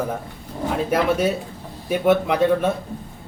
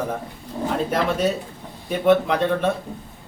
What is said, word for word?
आणि त्यामध्ये ते पद माझ्याकडनं